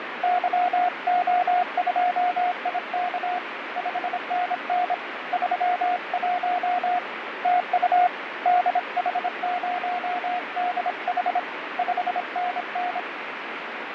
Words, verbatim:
(no speech)